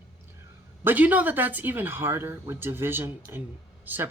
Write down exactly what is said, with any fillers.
But you know that that's even harder with division and separation.